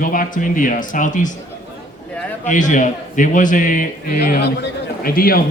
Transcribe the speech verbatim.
Go back to India, Southeast Asia, there was a, a um, idea of